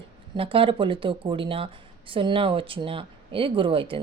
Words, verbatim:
నకార పొల్లుతో కూడిన సున్నా వచ్చిన ఇది గురువు అవుతుంది.